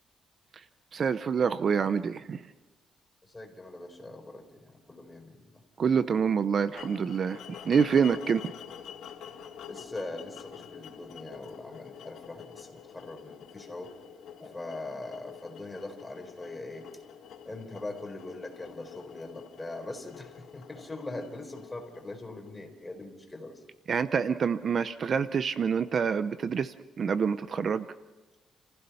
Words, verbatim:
مساء الفل يا اخويا، عامل ايه؟ مساء الجمال يا باشا، اخبارك ايه؟ أنا كله مية مية والله. كله تمام والله الحمد لله. ايه فينك كده؟ لسه لسه بشوف الدنيا والعمل، انت عارف الواحد لسه متخرج مفيش اهو. ف... فالدنيا ضغط عليه شويه ايه. امتى بقى كله بيقول لك يلا شغل يلا بتاع، بس انت الشغل انت لسه متخرج هتلاقي شغل منين؟ هي دي المشكله بس. يعني انت انت ما اشتغلتش من وانت بتدرس من قبل ما تتخرج؟